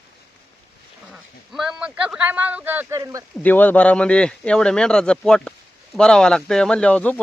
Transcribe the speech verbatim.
मग मग कसं काय माणूस करीन बरं दिवसभरामध्ये एवढ्या मेंढराचं पोट भरावं लागतं म्हणल्यावर झोप